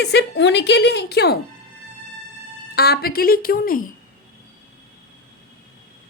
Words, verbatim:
सिर्फ उनके लिए क्यों, आपके लिए क्यों नहीं?